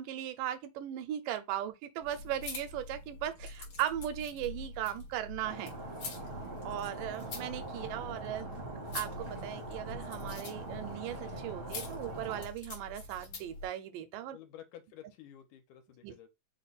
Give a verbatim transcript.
के लिए कहा कि तुम नहीं कर पाओगी, तो बस मैंने ये सोचा कि बस अब मुझे यही काम करना है और मैंने किया। और आपको पता है कि अगर हमारी नीयत अच्छी होती है तो ऊपर वाला भी हमारा साथ देता ही देता है। और मतलब बरक़्क़त फिर अच्छी ही होती है एक तरह से देखा जी, जाए।